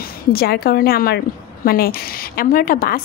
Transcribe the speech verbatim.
যার কারণে আমার মানে এমন একটা বাস